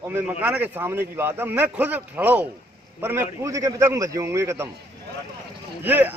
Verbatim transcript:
और मैं मकान के सामने की बात है, मैं खुद खड़ा हूँ पर मैं कूद के पिता को बचूंगी कदम ये